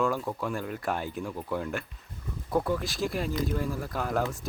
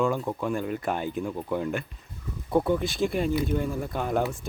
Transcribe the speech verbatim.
ോളം cocoa നിലവിൽ കായ്ക്കുന്ന cocoa ഉണ്ട്. കൊക്കോ കൃഷിക്കൊക്കെ അനുയോജ്യമായ നല്ല കാലാവസ്ഥ